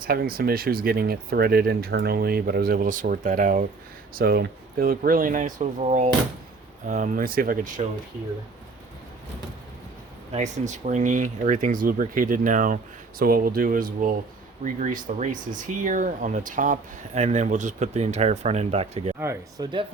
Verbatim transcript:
having some issues getting it threaded internally, but I was able to sort that out. So they look really nice overall. Um, let me see if I could show it here. Nice and springy. Everything's lubricated now. So what we'll do is we'll re-grease the races here on the top, and then we'll just put the entire front end back together. All right, so definitely